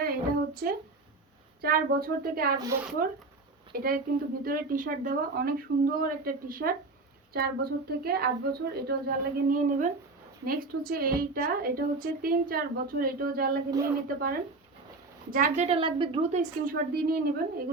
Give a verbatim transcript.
এটা হচ্ছে চার বছর থেকে আট বছর। এটা কিন্তু ভিতরে টি শার্ট দেওয়া, অনেক সুন্দর একটা টি শার্ট, চার বছর থেকে আট বছর, এটাও যার লাগে নিয়ে নেবেন। নেক্সট হচ্ছে এইটা, এটা হচ্ছে তিন চার বছর, এটাও যার লাগে নিয়ে নিতে পারেন। যার যেটা লাগবে দ্রুত স্ক্রিনশট দিয়ে নিয়ে নেবেন।